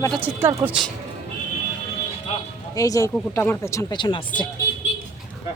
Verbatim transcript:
বেটা চিৎকার করছে। এই যে এই কুকুরটা আমার পেছন পেছন আসছে।